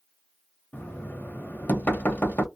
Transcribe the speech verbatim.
(no speech)